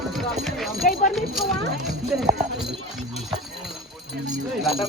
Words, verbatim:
Kay Barney po ah.